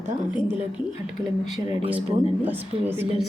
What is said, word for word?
ఇందులోకి అటుకుల mixture ready అవుతుందండి. పసుపు వేసి